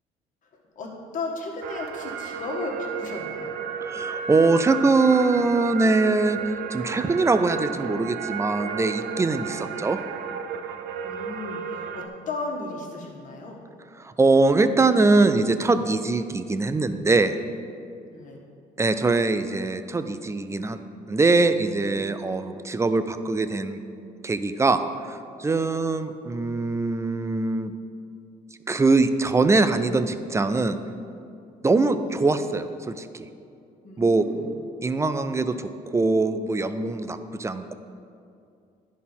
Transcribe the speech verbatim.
어떤 최근에 혹시 직업을 바꾸셨나요? 어 최근에 좀 최근이라고 해야 될지는 모르겠지만 네 있기는 있었죠. 음. 어떤 일이 있으셨나요? 어 일단은 이제 첫 이직이긴 했는데 네. 예 저의 이제 첫 이직이긴 한데 이제 어 직업을 바꾸게 된 계기가 좀 음 그 전에 다니던 직장은 너무 좋았어요 솔직히. 뭐 음. 인간관계도 좋고 뭐 연봉도 나쁘지 않고